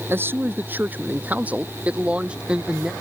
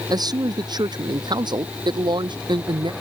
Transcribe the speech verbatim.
As soon as the church met in council, it launched an